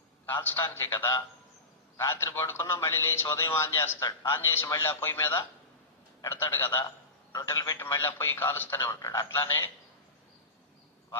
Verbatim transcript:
కాల్చడానికే కదా. రాత్రి పడుకున్నా మళ్ళీ లేచి ఉదయం ఆన్ చేస్తాడు. ఆన్ చేసి మళ్ళీ ఆ పొయ్యి మీద పెడతాడు కదా, రొట్టెలు పెట్టి మళ్ళీ ఆ పొయ్యి కాలుస్తూనే ఉంటాడు. అట్లానే